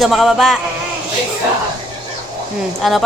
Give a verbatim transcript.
Makababa. Hmm, ano